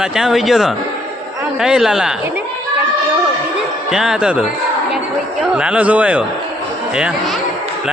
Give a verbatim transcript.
ક્યાં વહી ગયો તો? હે લાલા ક્યાં હતો તું? લાલો જોવાયો હે?